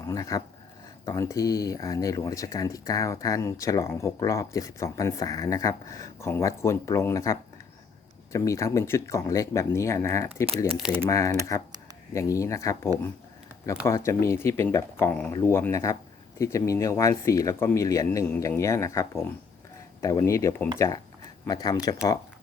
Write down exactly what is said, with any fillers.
นะครับตอนที่ในหลวงรัชกาลที่เก้าท่านฉลองหกรอบเจ็ดสิบสองพรรษานะครับของวัดควนปรงนะครับจะมีทั้งเป็นชุดกล่องเล็กแบบนี้นะฮะที่เป็นเหรียญเสมานะครับอย่างนี้นะครับผมแล้วก็จะมีที่เป็นแบบกล่องรวมนะครับที่จะมีเนื้อว่านสี่แล้วก็มีเหรียญหนึ่งอย่างเงี้ยนะครับผมแต่วันนี้เดี๋ยวผมจะมาทำเฉพาะ